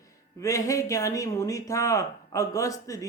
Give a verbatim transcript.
वह ज्ञानी मुनि था, अगस्त